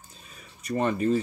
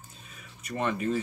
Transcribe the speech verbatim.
What you want to do is